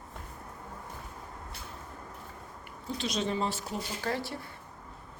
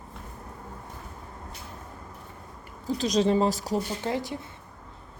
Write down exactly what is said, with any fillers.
Тут уже нема склопакетів.